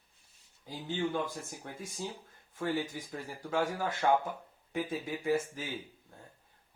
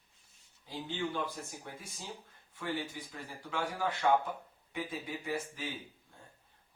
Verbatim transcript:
Em mil novecentos e cinquenta e cinco, foi eleito vice-presidente do Brasil na chapa P T B P S D.